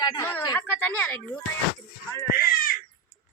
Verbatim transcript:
Kakak tanya ada di hutan.